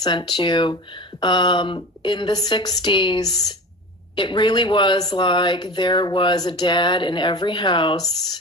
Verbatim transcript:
sent to. Um, in the sixties, it really was like there was a dad in every house